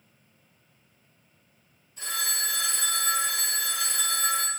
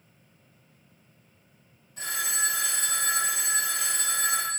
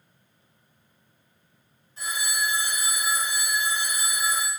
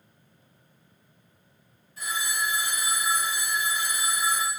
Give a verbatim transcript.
(no speech)